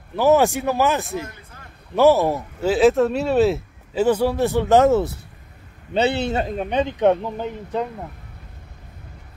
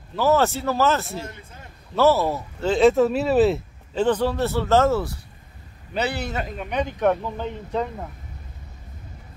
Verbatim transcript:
No, así nomás. No, estas, mire, ve, estas son de soldados. Made in, in America, no made in China.